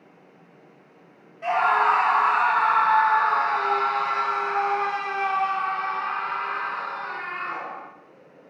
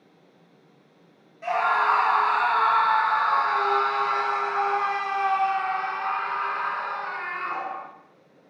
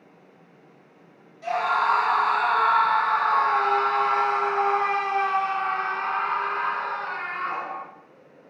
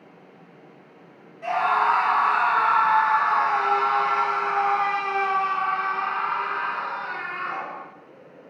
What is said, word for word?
(no speech)